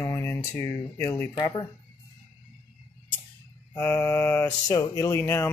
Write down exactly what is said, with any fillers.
Going into Italy proper. Uh, so Italy now